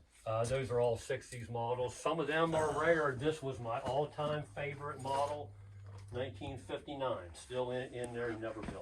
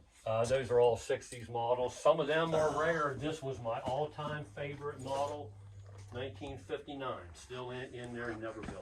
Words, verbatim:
Uh, those are all sixties models. Some of them are rare. This was my all-time favorite model, nineteen fifty-nine. Still in, in there, never built.